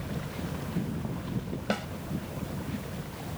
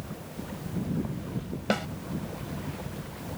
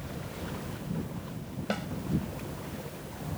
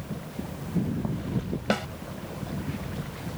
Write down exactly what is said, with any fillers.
(no speech)